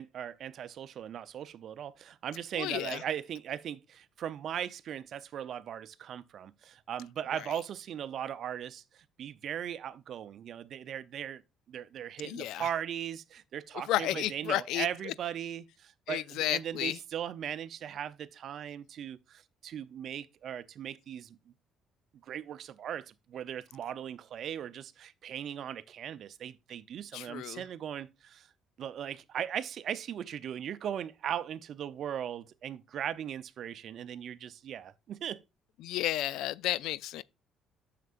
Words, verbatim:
are antisocial and not sociable at all. I'm just saying Oh, that yeah. I I think I think from my experience, that's where a lot of artists come from. Um, but I've Right. also seen a lot of artists be very outgoing. You know, they they're they're they're they're hitting the Yeah. parties, they're talking to everybody, Right, they know right. everybody, but and then they Exactly. still have managed to have the time to to make or to make these great works of art, whether it's modeling clay or just painting on a canvas. They they do something. I'm True. sitting there going, L like, I I see I see what you're doing. You're going out into the world and grabbing inspiration, and then you're just yeah. Yeah, that makes sense.